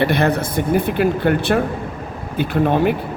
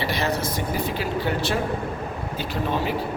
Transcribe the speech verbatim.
It has a significant culture, economic